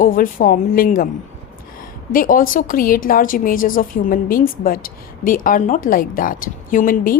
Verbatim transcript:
oval form lingam. They also create large images of human beings, but they are not like that. Human beings